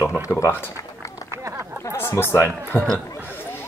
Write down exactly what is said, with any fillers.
doch noch gebracht. Das muss sein.